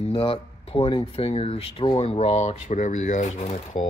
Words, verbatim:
Not pointing fingers, throwing rocks, whatever you guys want to call it.